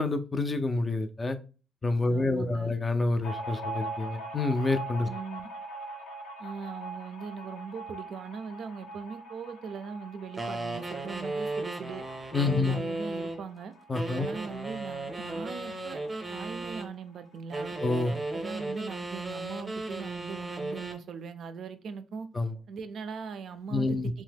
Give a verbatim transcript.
வந்து புரிஞ்சுக்க முடியுதுல்ல. ரொம்பவே ஒரு ஆமாங்க. அழகான ஒரு விஷயம் சொல்லியிருக்கீங்க. ம். மேற்கொண்டு சொ ம். ஆ அவங்க வந்து எனக்கு ரொம்ப பிடிக்கும். ஆனா வந்து அவங்க எப்போதுமே கோவத்துல தான் வந்து வெளிப்பாடு நீங்க சொல்ற மாதிரி சிரிச்சுட்டு, ம்ஹ்ம். கோவமா தான் இருப்பாங்க. ஆஹா. ஆனா வந்து நான் நான் எப்ப தாய்மை ஆனேன் பார்த்தீங்களா? ஓ! அப்பதான் வந்து நான் வந்து எங்க அம்மாவ பத்தி நான் வந்து உணர்ந்தேன்னு நான் சொல்வேங்க. அதுவரைக்கும் எனக்கும் ஆமா. வந்து என்னடா என் அம்மா வந்து ம். திட்டிக்கிட்டே